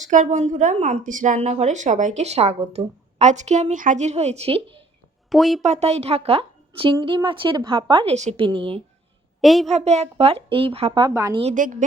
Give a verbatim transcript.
নমস্কার বন্ধুরা, মাম্পিস রান্নাঘরে সবাইকে স্বাগত। আজকে আমি হাজির হয়েছি পুঁই পাতায় ঢাকা চিংড়ি মাছের ভাপা রেসিপি নিয়ে। এইভাবে একবার এই ভাপা বানিয়ে দেখবেন,